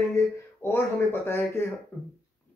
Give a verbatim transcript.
और हमें पता है कि